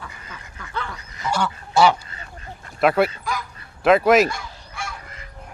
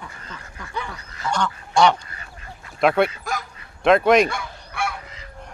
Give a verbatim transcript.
Darkwing! Darkwing!